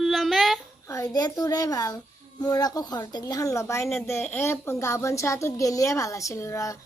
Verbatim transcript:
লমে হয় দে তোরে ভাল মোৰ আকৌ ঘৰত গিলাখান লবাই নেদে এ গাঁও পঞ্চায়তত গেলিয়ে ভাল আছিল ৰ